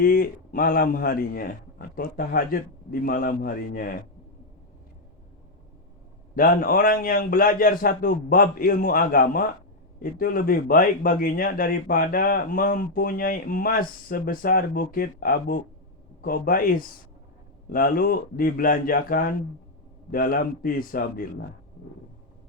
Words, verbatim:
di malam harinya atau tahajud di malam harinya. Dan orang yang belajar satu bab ilmu agama itu lebih baik baginya daripada mempunyai emas sebesar bukit Abu Qubais lalu dibelanjakan dalam fisabilillah.